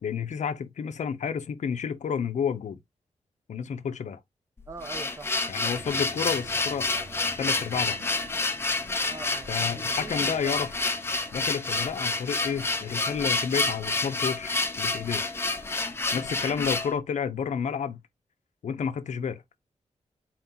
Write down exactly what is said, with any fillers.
لان في ساعات في مثلا حارس ممكن يشيل الكره من جوه الجول والناس ما تاخدش بالها. اه ايوه صح. يعني هو صد الكره بس الكره ثلاث ارباع بقى. اه فالحكم بقى يعرف دخلت ولا لا عن طريق ايه؟ الرساله اللي بتبعت على السمارت ووتش اللي في ايديه. نفس الكلام لو الكره طلعت بره الملعب وانت ما خدتش بالك،